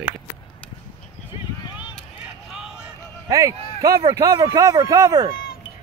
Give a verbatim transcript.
Hey, cover, cover, cover, cover!